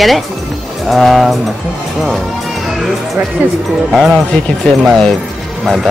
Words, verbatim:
Get it? Um, I think so. Rex is cool. I don't know if he can fit my my bag.